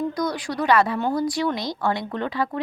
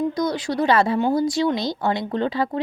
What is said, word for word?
কিন্তু শুধু রাধামোহনজিও নেই, অনেকগুলো ঠাকুর